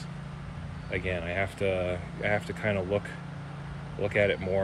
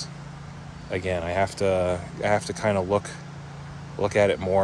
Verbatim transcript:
again, I have to I have to kind of look look at it more.